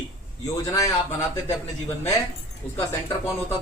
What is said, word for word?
योजनाएं आप बनाते थे अपने जीवन में, उसका सेंटर कौन होता था?